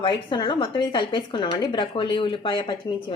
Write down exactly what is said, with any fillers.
White సొనలో మొత్తం ఇది కలిపేసుకున్నామండి. Broccoli, ఉల్లిపాయ, పచ్చిమిర్చి